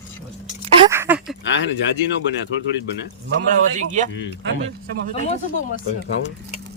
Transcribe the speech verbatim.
આ હે ને જાજી નો બને થોડી થોડી જ બને મમરા વધી ગયા સમોસા બહુ મસ્ત ખાવ